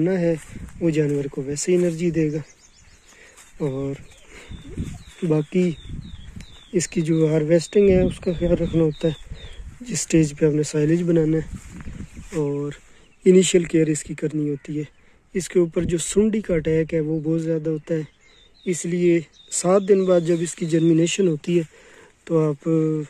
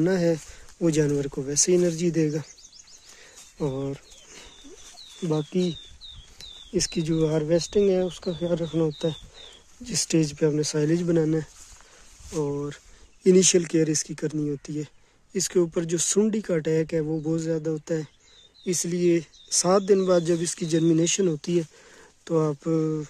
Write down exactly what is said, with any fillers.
ना है वो जानवर को वैसे एनर्जी देगा। और बाकी इसकी जो हार्वेस्टिंग है उसका ख्याल रखना होता है, जिस स्टेज पे आपने साइलेज बनाना है और इनिशियल केयर इसकी करनी होती है। इसके ऊपर जो सुंडी का अटैक है वो बहुत ज़्यादा होता है, इसलिए सात दिन बाद जब इसकी जर्मिनेशन होती है तो आप